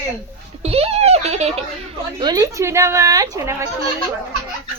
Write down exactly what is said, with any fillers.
বলি চুনা মাছ, চুনা পাখি।